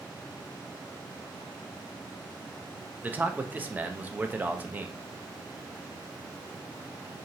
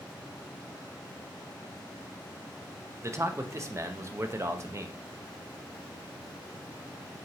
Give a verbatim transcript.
The talk with this man was worth it all to me.